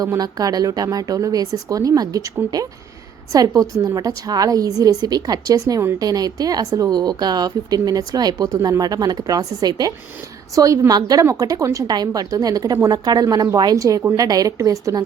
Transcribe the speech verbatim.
మునక్కాడలు టమాటోలు వేసేసుకొని మగ్గించుకుంటే సరిపోతుంది అనమాట. చాలా ఈజీ రెసిపీ. కట్ చేసినవి ఉంటేనైతే అసలు ఒక ఫిఫ్టీన్ మినిట్స్లో అయిపోతుంది అనమాట మనకి ప్రాసెస్ అయితే. సో ఇవి మగ్గడం ఒక్కటే కొంచెం టైం పడుతుంది, ఎందుకంటే మునక్కాడలు మనం బాయిల్ చేయకుండా డైరెక్ట్ వేస్తున్నాం